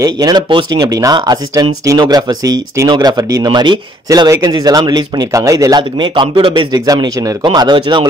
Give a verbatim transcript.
என்னென்ன போஸ்டிங் அப்படின்னா assistant stenographer C, stenographer D, இந்த மாதிரி சில வேகன்சிஸ் எல்லாம் ரிலீஸ் பண்ணியிருக்காங்க. இது எல்லாத்துக்குமே கம்ப்யூட்டர் பேஸ்ட் எக்ஸாமினேஷன் இருக்கும். அதை வச்சு தான்